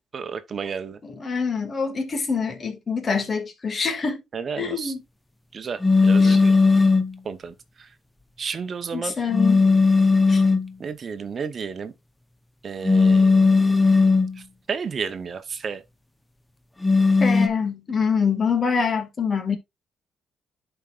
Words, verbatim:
Iıı, aklıma geldi. Aynen. O ikisini ik bir taşla iki kuş. Helal olsun. Güzel, yaratıcı content. Şimdi o zaman ne diyelim, ne diyelim? Eee, F diyelim ya, F. F. Hımm, bunu bayağı yaptım ben.